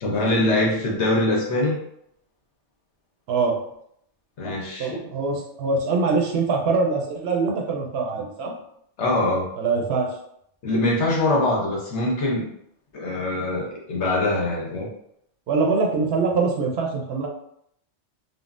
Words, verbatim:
طب هل اللعيب في الدوري الاسباني؟ اه. طب ماشي. هو هو السؤال معلش ينفع اكرر الاسئله اللي انت كررتها عادي صح؟ اه اه. ولا ما ينفعش؟ اللي ما ينفعش ورا بعض بس ممكن آه بعدها يعني فاهم. ولا بقول لك نخليها خلاص ما ينفعش نخليها.